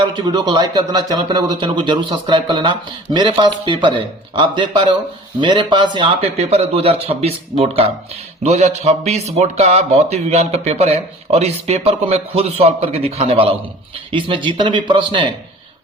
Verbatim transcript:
Video को like कर देना, चैनल पे नए हो तो चैनल को जरूर सब्सक्राइब कर लेना। मेरे पास पेपर है, आप देख पा रहे हो मेरे पास यहाँ पे पेपर है दो हज़ार छब्बीस बोर्ड का दो हज़ार छब्बीस बोर्ड का भौतिक विज्ञान का पेपर है और इस पेपर को मैं खुद सॉल्व करके दिखाने वाला हूँ। इसमें जितने भी प्रश्न है